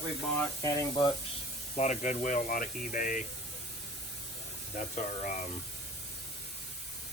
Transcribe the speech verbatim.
We bought canning books, a lot of Goodwill, a lot of eBay. That's our um,